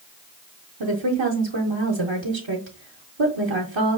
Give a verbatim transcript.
For the three thousand square miles of our district, what with our thaw